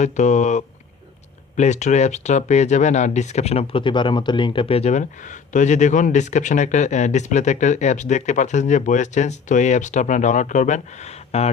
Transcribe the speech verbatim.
তো প্লে স্টোরে অ্যাপসটা পেয়ে যাবেন আর ডিসক্রিপশনে প্রতিবারের মতো লিঙ্কটা পেয়ে যাবেন। তো এই যে দেখুন ডিসক্রিপশনে একটা ডিসপ্লেতে একটা অ্যাপস দেখতে পাচ্ছেন যে ভয়েস চেঞ্জ, তো এই অ্যাপসটা আপনারা ডাউনলোড করবেন।